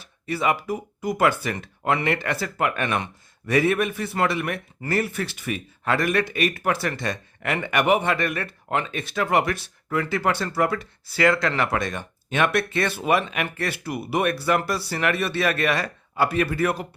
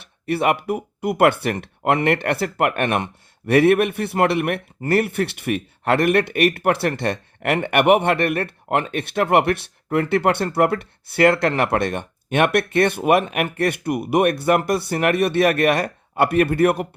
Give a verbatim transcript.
is up to two percent on net asset per annum. Variable fees model में नील fixed fee, hurdle rate at percent है and above hurdle rate on extra profits twenty percent profit share करना पड़ेगा। यहाँ पे case one and case to दो example scenario दिया गया है। आप ये वीडियो को